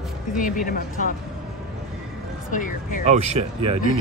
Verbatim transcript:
Because you need to beat them up top. Split your pears. Oh shit, yeah, I do need